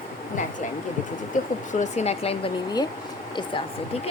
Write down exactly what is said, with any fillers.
Neckline के देखिए कितनी खूबसूरत सी नेकलाइन बनी हुई है इस तरह से, ठीक है।